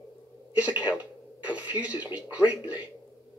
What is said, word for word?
His account confuses me greatly.